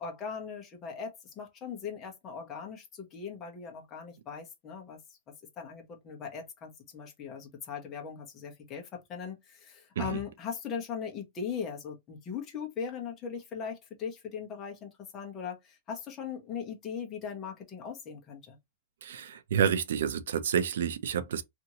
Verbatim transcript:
organisch über Ads. Es macht schon Sinn, erst mal organisch zu gehen, weil du ja noch gar nicht weißt, ne, was was ist dein Angebot? Und über Ads kannst du zum Beispiel also bezahlte Werbung kannst du sehr viel Geld verbrennen. Mhm. Ähm, hast du denn schon 'ne Idee? Also, YouTube wäre natürlich vielleicht für dich, für den Bereich interessant oder hast du schon 'ne Idee, wie dein Marketing aussehen könnte? Ja, richtig. Also, tatsächlich, ich habe das